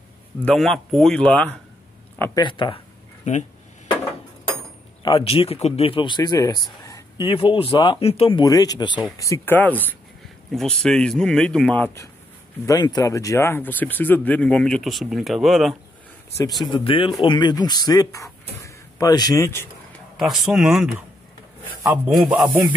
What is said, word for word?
dar um apoio lá, apertar, né? A dica que eu dei para vocês é essa. E vou usar um tamborete, pessoal, que se caso vocês no meio do mato da entrada de ar, você precisa dele, igualmente eu estou subindo aqui agora, ó, você precisa dele, ou mesmo de um cepo, para a gente tá sonando a bomba, a bombinha.